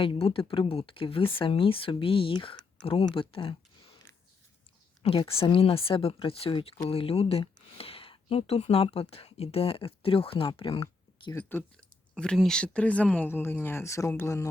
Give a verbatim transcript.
мають бути прибутки. Ви самі собі їх робите. Як самі на себе працюють, коли люди. Ну, тут напад іде в трьох напрямків. Тут, верніше, три замовлення зроблено.